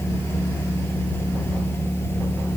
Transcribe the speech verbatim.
(no speech)